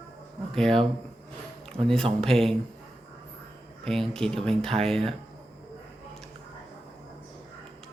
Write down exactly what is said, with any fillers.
โอเคครับวันนี้สองเพลงเพลงอังกฤษกับเพลงไทยนะ